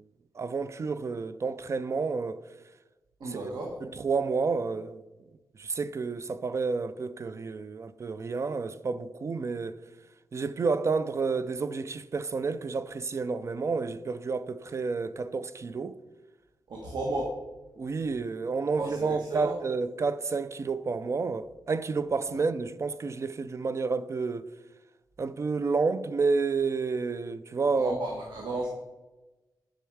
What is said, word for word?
aventure euh, d'entraînement. Euh, c'est de D'accord. trois mois. Euh, je sais que ça paraît un peu, que, ri- un peu rien, euh, c'est pas beaucoup, mais j'ai pu atteindre euh, des objectifs personnels que j'apprécie énormément et j'ai perdu à peu près euh, quatorze kilos. En trois mois. Oui, euh, en Bah, c'est environ quatre excellent. euh, quatre cinq kilos par mois, un kilo par semaine. Je pense que je l'ai fait d'une manière un peu, un peu lente, mais tu vois, Non, par la cadence.